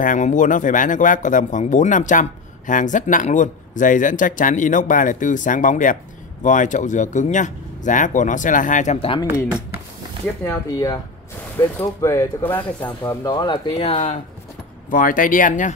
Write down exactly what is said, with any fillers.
Hàng mà mua nó phải bán cho các bác có tầm khoảng bốn năm trăm. Hàng rất nặng luôn. Dày dẫn chắc chắn, inox ba không bốn, sáng bóng đẹp. Vòi chậu rửa cứng nhá. Giá của nó sẽ là hai trăm tám mươi nghìn này. Tiếp theo thì uh, bên shop về cho các bác cái sản phẩm đó là cái uh, vòi tay đen nhá.